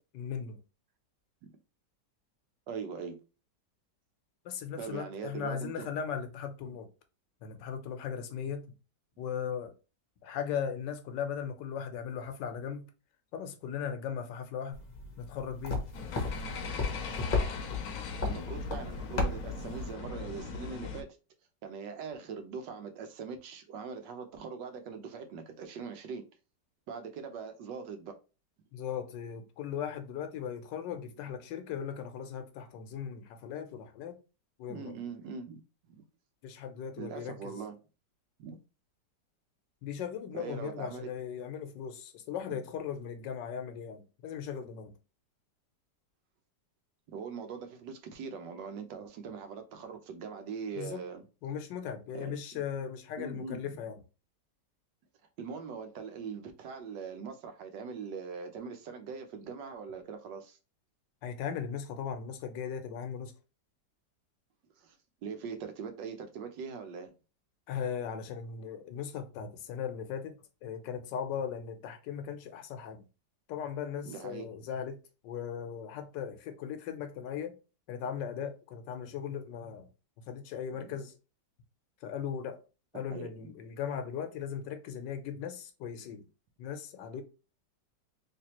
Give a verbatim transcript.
منه. ايوه ايوه. بس في نفس طب يعني الوقت هي احنا دلوقتي عايزين انت. نخليها مع الاتحاد الطلاب، يعني اتحاد الطلاب حاجة رسمية، وحاجة الناس كلها بدل ما كل واحد يعمل له حفلة على جنب، خلاص كلنا نتجمع في حفلة واحدة نتخرج بيها. المفروض فعلا المفروض ما تتقسموش زي مره زي السنين اللي فاتت. يعني هي اخر دفعه ما اتقسمتش وعملت حفله تخرج واحده كانت دفعتنا، كانت ألفين وعشرين. بعد كده بقى ظابط بقى. بالظبط. كل واحد دلوقتي بقى يتخرج يفتح لك شركة يقول لك أنا خلاص هفتح تنظيم حفلات ورحلات ويلا بقى. امم. مفيش حد دلوقتي بقى للاسف بيركز. والله. بيشغلوا فهي دماغهم يا لو ابني عشان اتعملت. يعملوا فلوس، أصل الواحد هيتخرج من الجامعة يعمل إيه يعني؟ لازم يشغل دماغه. هو الموضوع ده فيه فلوس كتيره، موضوع ان انت اصلا تعمل حفلات تخرج في الجامعه دي بالظبط، آه، ومش متعب يعني، آه، مش مش حاجة مكلفة يعني. المهم هو انت ال- ال- بتاع المسرح هيتعمل هيتعمل السنه الجايه في الجامعه ولا كده خلاص؟ هيتعمل النسخة طبعا، النسخة الجاية دي هتبقى أهم نسخة. ليه في ترتيبات، اي ترتيبات ليها ولا ايه؟ آه علشان النسخة بتاعت السنة اللي فاتت آه كانت صعبة لأن التحكيم ما كانش أحسن حاجة. طبعا بقى ده الناس آه حقيقي. زعلت، وحتى في كلية خدمة اجتماعية كانت عاملة أداء وكانت عاملة شغل ما ما خدتش أي مركز. فقالوا لأ، ده قالوا إن حقيقي. الجامعة دلوقتي لازم تركز إن هي تجيب ناس كويسين، ناس عليك